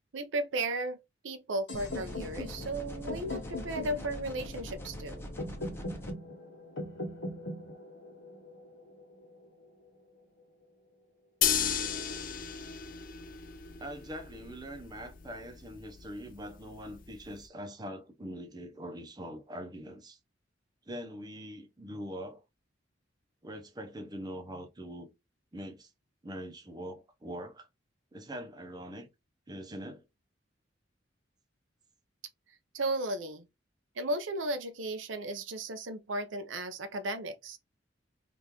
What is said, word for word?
We prepare people for careers, so why not prepare them for relationships too? Exactly. We learn math, science, and history, but no one teaches us how to communicate or resolve arguments. Then we grew up, we're expected to know how to make marriage work work. It's kind of ironic, isn't it? Totally. Emotional education is just as important as academics.